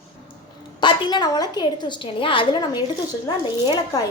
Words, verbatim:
பார்த்திங்கன்னா நான் உலக்கி எடுத்து வச்சிட்டேன் இல்லையா, அதில் நம்ம எடுத்து வச்சுருந்தா அந்த ஏலக்காய்